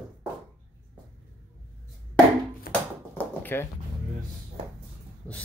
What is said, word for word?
Okay. Yes.